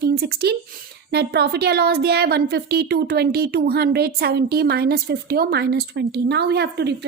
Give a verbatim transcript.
Fifteen sixteen. Net profit या loss दिया है one fifty, to twenty, two hundred, seventy, minus fifty और minus twenty. Now we have to